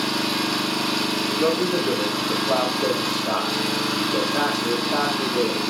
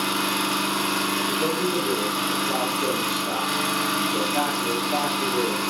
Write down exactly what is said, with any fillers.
You don't need to do it. The cloud doesn't stop. The faster, the faster it is.